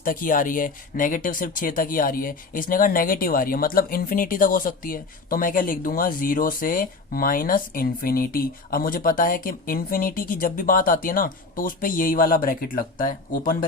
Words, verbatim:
तक ही आ रही है, नेगेटिव सिर्फ छः तक ही आ रही है, इसने कहा नेगेटिव आ रही है मतलब इन्फिनिटी तक हो सकती है, तो मैं क्या लिख दूंगा जीरो से माइनस इन्फिनिटी। अब मुझे पता है कि इन्फिनिटी की जब भी बात आती है ना तो उस पर यही वाला ब्रैकेट लगता है, ओपन